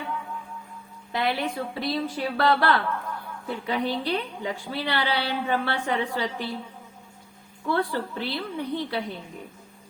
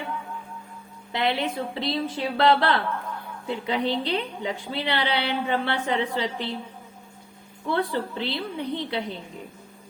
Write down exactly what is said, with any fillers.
पहले सुप्रीम शिव बाबा, फिर कहेंगे लक्ष्मी नारायण ब्रह्मा सरस्वती को सुप्रीम नहीं कहेंगे।